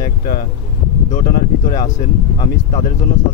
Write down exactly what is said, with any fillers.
একটা দোটানার ভিতরে আছেন, আমি তাদের জন্য